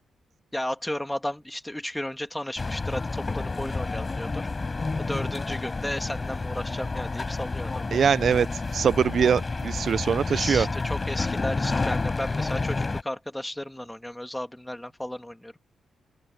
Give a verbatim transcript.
Ya atıyorum adam işte üç gün önce tanışmıştır, hadi toplanıp oyun oynayalım diyordur. Dördüncü günde senden mi uğraşacağım ya deyip salıyor adam. Yani evet, sabır bir, bir süre sonra taşıyor. İşte çok eskiler işte, yani ben mesela çocukluk arkadaşlarımla oynuyorum, öz abimlerle falan oynuyorum.